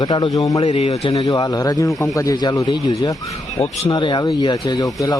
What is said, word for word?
ઘટાડો જોવા મળી રહ્યો છે અને જો હાલ હરાજીનું કામકાજ ચાલુ થઈ ગયું છે. ઓપ્શનરે આવી ગયા છે. જો પેલા